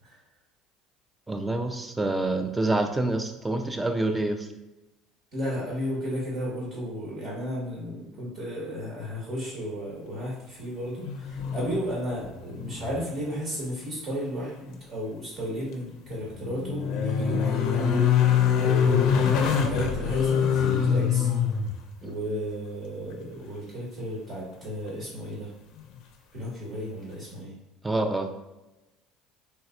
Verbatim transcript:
والله بص، آه، انت زعلتني يا اسطى، انت ما قلتش ابيو ليه يا اسطى؟ لا لا، ابيو كده كده برضو، يعني انا من كنت هخش وههتف فيه برضو. ابيو انا مش عارف ليه بحس ان في ستايل واحد او ستايلين من كاركتراته بيجوا معايا قوي. آه، كاركتر هازارد في تراكس، و... والكاركتر بتاعت اسمه ايه ده، بينوكيو باين ولا اسمه ايه؟ اه اه.